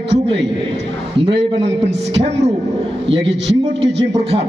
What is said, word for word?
Kublai, Mraven and Prince Camru, Yagi Jimot Ki Jim Prokat,